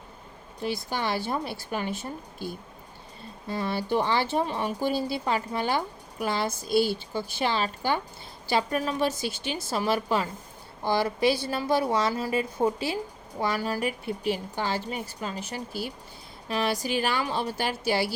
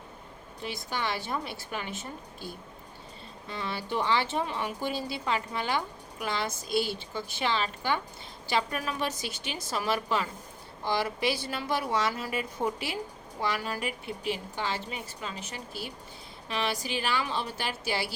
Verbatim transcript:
तो इसका आज हम एक्सप्लेनेशन की। तो आज हम अंकुर हिंदी पाठमाला क्लास एट कक्षा आठ का चैप्टर नंबर सिक्सटीन समर्पण और page number one hundred fourteen one hundred fifteen का आज मैं एक्सप्लेनेशन की। श्री राम अवतार त्यागी